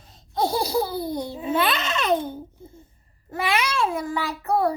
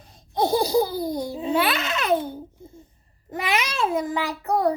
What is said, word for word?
Man, man, my God.